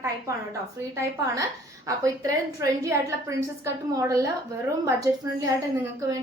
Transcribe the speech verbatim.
ടൈപ്പാണ് കേട്ടോ, ഫ്രീ ടൈപ്പാണ്. അപ്പോൾ ഇത്രയും ട്രെൻഡി ആയിട്ടുള്ള പ്രിൻസസ് കട്ട് മോഡലിൽ വെറും ബഡ്ജറ്റ് ഫ്രണ്ട്ലി ആയിട്ട് നിങ്ങൾക്ക് വേണ്ടി